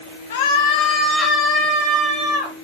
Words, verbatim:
(no speech)